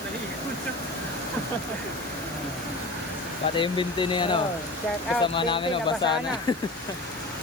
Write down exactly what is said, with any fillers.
Pati yung binti ni ano, kasama namin o basa na.